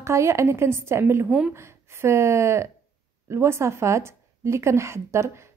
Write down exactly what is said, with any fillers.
بقايا انا كنستعملهم في الوصفات اللي كنحضر